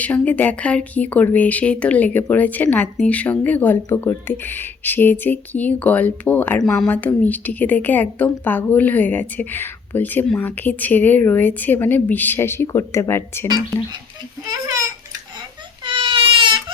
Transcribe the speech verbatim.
সঙ্গে দেখা আর কী করবে, এসেই তো লেগে পড়েছে নাতনির সঙ্গে গল্প করতে। সে যে কি গল্প, আর মামা তো মিষ্টিকে দেখে একদম পাগল হয়ে গেছে, বলছে মাকে ছেড়ে রয়েছে, মানে বিশ্বাসই করতে পারছে না।